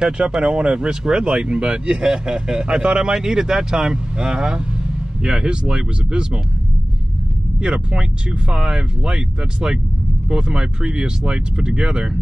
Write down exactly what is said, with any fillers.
catch up. I don't want to risk red lighting, but yeah, I thought I might need it that time. Uh-huh. Yeah, his light was abysmal. He had a point two five light. That's like both of my previous lights put together.